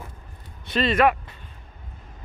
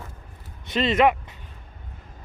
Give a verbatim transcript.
시작!